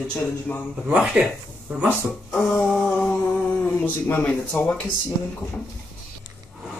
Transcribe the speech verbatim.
Challenge machen. Was macht der? Was machst du? Uh, muss ich mal meine Zauberkästchen gucken?